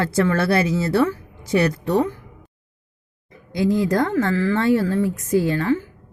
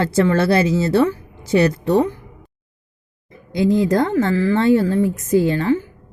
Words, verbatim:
പച്ചമുളക് അരിഞ്ഞതും ചേർത്തു. ഇനി ഇത് നന്നായി ഒന്ന് മിക്സ് ചെയ്യണം.